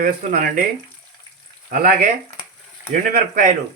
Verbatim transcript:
వేస్తున్నానండి. అలాగే ఎండుమిరపకాయలు